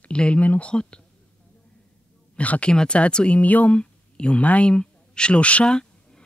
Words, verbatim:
ליל מנוחות. מחכים הצעצועים יום, יומיים, שלושה,